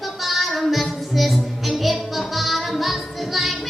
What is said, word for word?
Hippopotamus is this, and hippopotamus is like me.